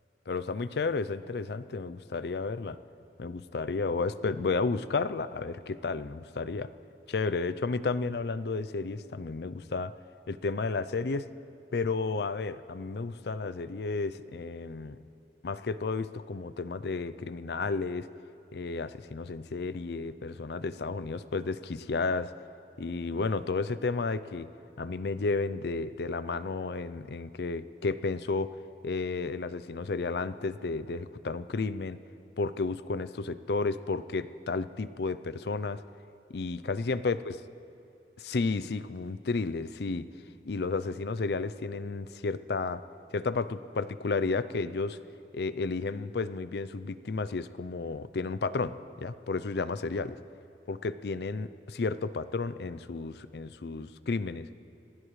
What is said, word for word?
Pero está muy chévere, está interesante, me gustaría verla. Me gustaría, voy a, espe- voy a buscarla, a ver qué tal, me gustaría. Chévere, de hecho a mí también hablando de series, también me gusta el tema de las series, pero a ver, a mí me gustan las series, em, más que todo he visto como temas de criminales, eh, asesinos en serie, personas de Estados Unidos pues desquiciadas, y bueno, todo ese tema de que a mí me lleven de, de la mano en, en que, qué pensó eh, el asesino serial antes de, de ejecutar un crimen, por qué buscó en estos sectores, por qué tal tipo de personas. Y casi siempre, pues, sí, sí, como un thriller, sí. Y los asesinos seriales tienen cierta, cierta partu- particularidad que ellos eh, eligen pues muy bien sus víctimas y es como, tienen un patrón, ¿ya? Por eso se llama seriales, porque tienen cierto patrón en sus, en sus crímenes.